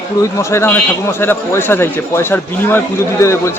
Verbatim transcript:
পুরোহিত মশাইরা অনেক ঠাকুর মশাইরা পয়সা চাইছে, পয়সার বিনিময়ে পুজো দিতে দেবে বলছে।